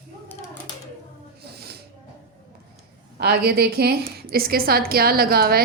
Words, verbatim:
आगे देखें इसके साथ क्या लगा हुआ है।